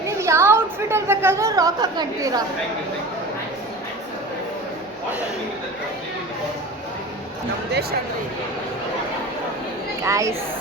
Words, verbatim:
ನೀವು ಯಾವ ಔಟ್ಫಿಟ್ ಅಲ್ಲಿ ಬೇಕಾದ್ರೂ ರಾಕ್ ಹಾಕೊಂತೀರಾ. ನಮ್ಮ ದೇಶ ಅಂದ್ರೆ ಗೈಸ್